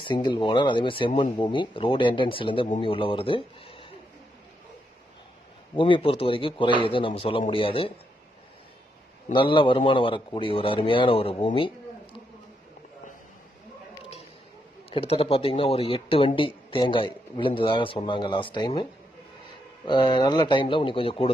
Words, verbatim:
Single owner. அதேமாதிரி செம்மண் பூமி, ரோடு என்ட்ரன்ஸ்லேருந்து பூமி உள்ள வருது. பூமி பொறுத்த வரைக்கும் குறை எதுவும் நம்ம சொல்ல முடியாது. நல்ல வருமானம் வரக்கூடிய ஒரு அருமையான ஒரு பூமி. கிட்டத்தட்ட பார்த்தீங்கன்னா ஒரு எட்டு வண்டி தேங்காய் விழுந்ததாக சொன்னாங்க லாஸ்ட் டைமு. நல்ல டைமில் இன்னும் கொஞ்சம் கூட